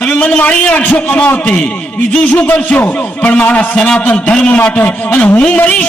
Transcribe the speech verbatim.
તમે મને મારી નાખશો કમાવતે, બીજું શું કરશો, પણ મારા સનાતન ધર્મ માટે અને હું મરીશ